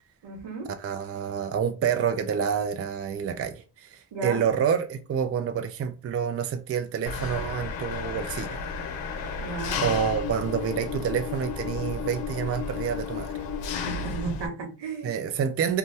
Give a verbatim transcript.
Ujú. a, a un perro que te ladra en la calle. El ¿Ya? horror es como cuando, por ejemplo, no sentí el teléfono en tu bolsillo. O cuando miráis tu teléfono y tenéis veinte llamadas perdidas de tu madre. Eh, ¿se entiende?